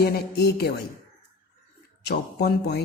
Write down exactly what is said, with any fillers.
એને એ કહેવાય. ચોપન પોઈન્ટ